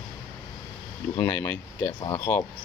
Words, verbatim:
ดูข้างในไหมแกะฝาครอบ